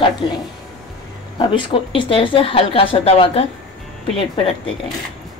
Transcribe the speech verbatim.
काट लेंगे। अब इसको इस तरह से हल्का सा दबाकर प्लेट पर रखते जाएंगे।